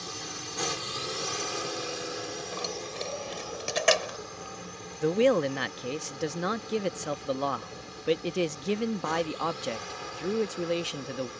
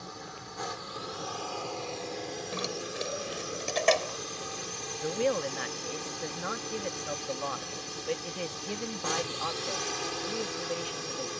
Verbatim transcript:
The will, in that case, does not give itself the law, but it is given by the object through its relation to the